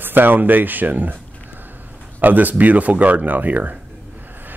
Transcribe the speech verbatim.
foundation of this beautiful garden out here.